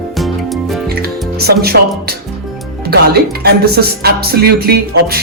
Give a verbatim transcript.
some chopped garlic, and this is absolutely optional.